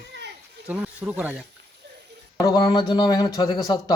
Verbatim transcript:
চলুন শুরু করা যাক। আরও বানানোর জন্য আমি এখানে ছ থেকে সাতটা